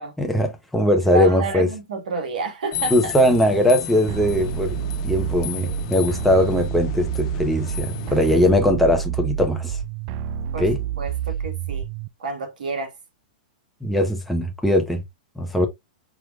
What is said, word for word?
Eh, Lo conversaremos pues. hablaremos otro día. Susana, gracias eh, por tu tiempo. Me, me ha gustado que me cuentes tu experiencia. Por allá ya me contarás un poquito más. ¿Ok? Por supuesto que sí, cuando quieras. Ya, Susana, cuídate. Vamos a